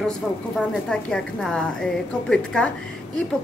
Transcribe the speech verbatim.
rozwałkowane tak jak na kopytka i po